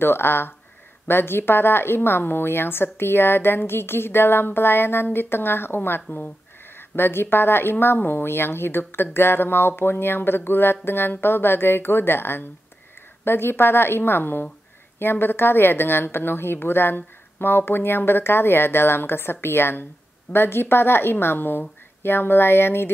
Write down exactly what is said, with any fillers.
Doa bagi para imammu yang setia dan gigih dalam pelayanan di tengah umatmu, bagi para imammu yang hidup tegar maupun yang bergulat dengan pelbagai godaan, bagi para imammu yang berkarya dengan penuh hiburan maupun yang berkarya dalam kesepian, bagi para imammu yang melayani di